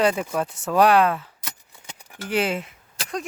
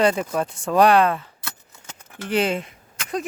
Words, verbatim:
해야 될 것 같아서 와 이게 흙이